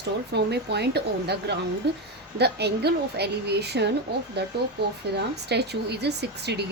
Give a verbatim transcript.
from a point on the ground. The angle of elevation of the top of the statue is sixty degree.